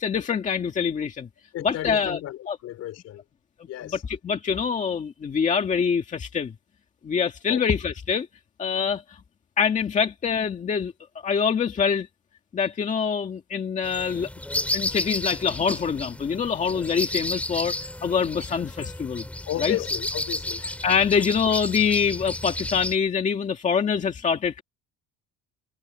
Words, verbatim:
a different kind of celebration. It's But a uh, different kind of celebration. but Yes. you- but you know, we are very festive. We are still very festive, uh, and in fact, uh, there's, I always felt that you know, in uh, L- in cities like Lahore, for example, you know, Lahore was very famous for our Basant festival, right? Obviously, obviously. And uh, you know, the uh, Pakistanis and even the foreigners had started